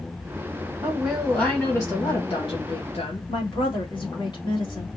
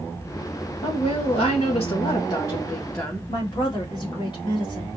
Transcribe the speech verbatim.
Oh, well, I noticed a lot of dodging being done. My brother is a great medicine.